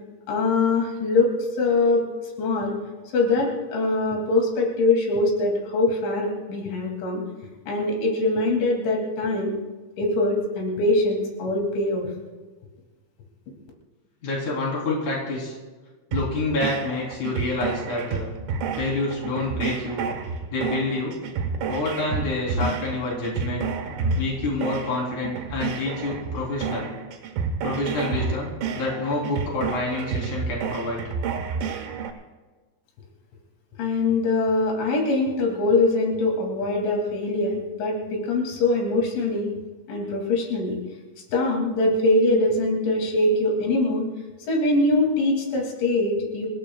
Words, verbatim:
uh, looks uh, small. So that uh, perspective shows that how far we have come, and it reminded that time, efforts, and patience all pay off. That's a wonderful practice. Looking back makes you realize that uh, failures don't break you, they build you. Over time, they sharpen your judgment, make you more confident, and teach you professional professional wisdom that no book or training session can provide. And uh, I think the goal isn't to avoid a failure, but become so emotionally and professionally strong that failure doesn't uh, shake you anymore. So when you teach the stage, you